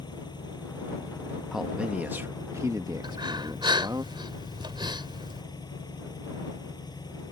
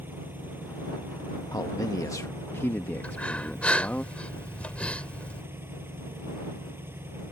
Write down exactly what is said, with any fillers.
Polymnius repeated the experiment alone.